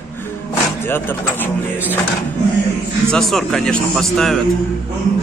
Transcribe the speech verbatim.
Театр должен есть. Засор, конечно, поставят.